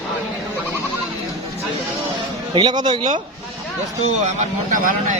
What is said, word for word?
এগুলো কত? এগুলো বস্তু আমার মনটা ভালো নাই।